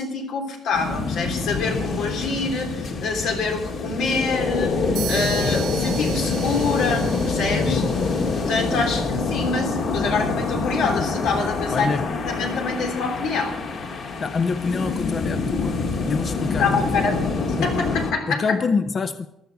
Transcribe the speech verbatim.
sentir confortável, percebes? Saber como agir, saber o que comer, uh, sentir-me segura, percebes? Portanto, acho que sim, mas, mas agora também estou curiosa, se tu estavas a pensar exatamente, também tens uma opinião. Não, a minha opinião é contrária à tua. E eu vou explicar. Estava a ficar a... Porque há um pormenor, sabes?